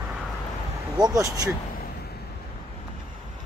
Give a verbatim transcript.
Łogoszczy.